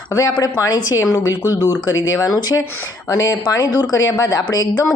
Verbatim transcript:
હવે આપણે પાણી છે એમનું બિલકુલ દૂર કરી દેવાનું છે અને પાણી દૂર કર્યા બાદ આપણે એકદમ